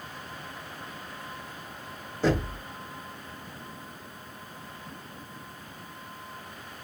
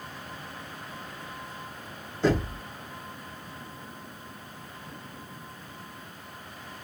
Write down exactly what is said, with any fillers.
(no speech)